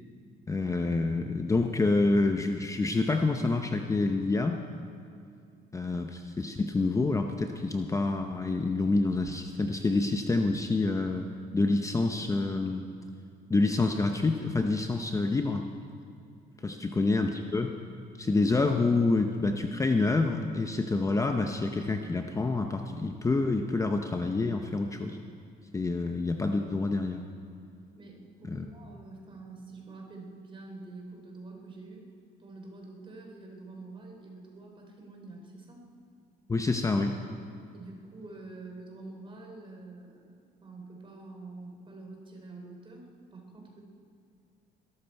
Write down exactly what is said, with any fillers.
Euh, donc, euh, je ne sais pas comment ça marche avec l'I A, euh, parce que c'est c'est tout nouveau. Alors peut-être qu'ils ont pas, ils l'ont mis dans un système, parce qu'il y a des systèmes aussi euh, de licences, euh, de licences gratuites, enfin de licences euh, libres. Je sais pas si tu connais un petit peu. C'est des œuvres où bah, tu crées une œuvre et cette œuvre-là, bah, s'il y a quelqu'un qui la prend, à partir, il peut, il peut la retravailler et en faire autre chose. C'est, euh, il n'y a pas de droit derrière. Mais Euh, honnêtement, euh, enfin, si je me rappelle bien des cours de droit que j'ai eus, dans le droit d'auteur, il y a le droit moral et le droit patrimonial, c'est ça? oui, c'est ça, oui. Et du coup, euh, le droit moral, euh, enfin, on peut pas, on peut pas le retirer à l'auteur. Par contre,